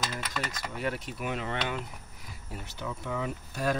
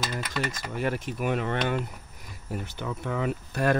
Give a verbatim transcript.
Real quick, so I gotta keep going around in the star pattern.